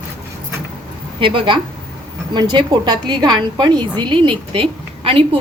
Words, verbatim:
हे बघा, म्हणजे पोटातली घाण पण इझिली निघते आणि